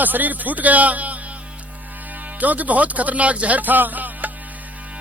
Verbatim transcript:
शरीर फूट गया, क्योंकि बहुत खतरनाक जहर था।